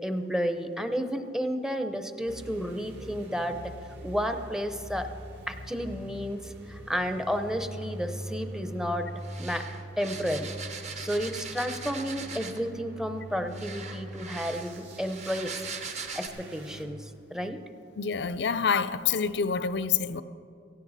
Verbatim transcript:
employee, and even entire industries to rethink that workplace uh, actually means. And honestly, the shift is not ma- temporary, so it's transforming everything from productivity to hiring to employee ex- expectations, right? Yeah, yeah, hi, absolutely, whatever you said.